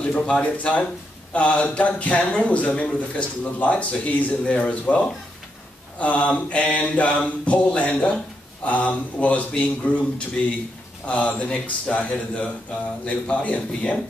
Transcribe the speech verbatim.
Liberal Party at the time. Uh, Doug Cameron was a member of the Festival of Lights, so he's in there as well. Um, and um, Paul Lander um, was being groomed to be uh, the next uh, head of the uh, Labour Party and P M.